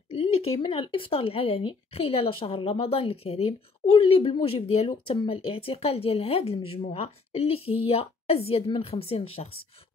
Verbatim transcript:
اللي كيمنع الافطار العلني خلال شهر رمضان الكريم، واللي بالموجب ديالو تم الاعتقال ديال هاد المجموعه اللي هي ازيد من خمسين شخص.